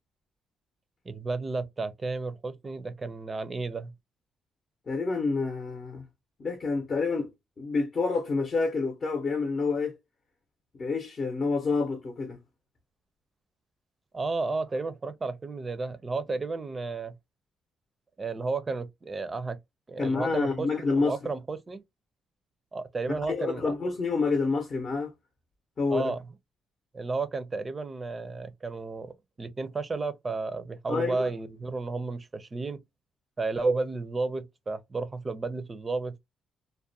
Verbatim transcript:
البدلة بتاع تامر حسني ده كان عن ايه ده؟ تقريبا آه، بيحكي عن تقريبا بيتورط في مشاكل وبتاع، وبيعمل ان هو ايه، بيعيش ان هو ظابط وكده. اه اه تقريبا اتفرجت على فيلم زي ده، اللي هو تقريبا آه، اللي هو كان آه كان اللي هو معاه تامر ماجد حسني المصري. واكرم حسني. اه تقريبا هو ايوه، كان. اكرم حسني وماجد المصري معاه. هو ده. اه اللي هو كان تقريبا آه، كانوا الاتنين فشلة، فبيحاولوا بقى ايوه، يظهروا ان هم مش فاشلين، فيلاقوا بدلة الضابط، فيحضروا حفلة ببدلة الضابط.